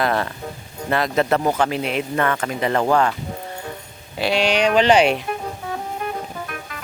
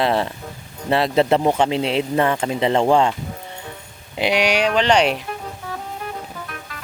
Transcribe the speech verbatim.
Uh, nagdadamo kami ni Edna, kaming dalawa. Eh, wala eh.